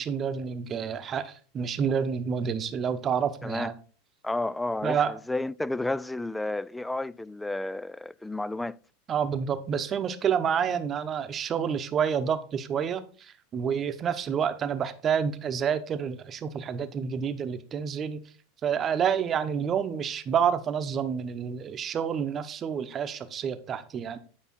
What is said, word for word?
machine learning ح machine learning models لو تعرفهم تمام. يعني. آه، آه، عرفت ف إزاي أنت بتغذي ال الAI بال بالمعلومات. آه بالضبط، بس في مشكلة معايا إن أنا الشغل شوية ضغط شوية، وفي نفس الوقت أنا باحتاج أذاكر أشوف الحاجات الجديدة اللي بتنزل، فألاقي يعني اليوم مش باعرف أنظّم من ال الشغل نفسه والحياة الشخصية بتاعتي يعني.